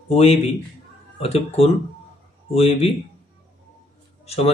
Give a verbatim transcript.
O A B, অতএব কোণ ও A B সমান